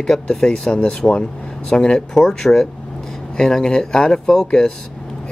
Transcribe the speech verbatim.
pick up the face on this one. So I'm going to hit portrait, and I'm going to hit out of focus,